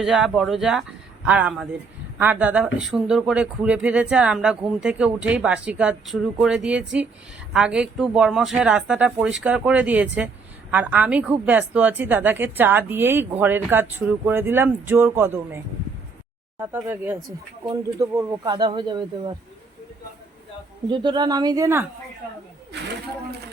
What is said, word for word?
যা বড় যা আর আমাদের। আর দাদা সুন্দর করে খুঁড়ে ফেলেছে আর আমরা ঘুম থেকে উঠেই বাসি কাজ শুরু করে দিয়েছি। আগে একটু বরমশাই রাস্তাটা পরিষ্কার করে দিয়েছে আর আমি খুব ব্যস্ত আছি, দাদাকে চা দিয়েই ঘরের কাজ শুরু করে দিলাম জোর কদমে। ছাতা ব্যাগে আছে, কোন জুতো পরবো, কাদা হয়ে যাবে তো। এবার জুতোটা নামিয়ে দে না।